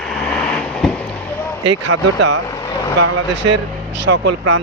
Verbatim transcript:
এই খাদ্যটা বাংলাদেশের সকল প্রান্ত